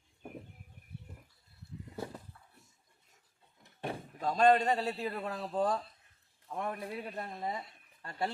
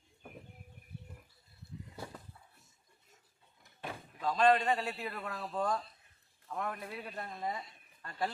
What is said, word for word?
இப்போ அம்மா வீடு தான் கல் ஏற்றிக்கிட்டு இருக்கோம் நாங்கள். இப்போது அம்மா வீட்டில் வீடு கட்டுறாங்கல்ல, கல்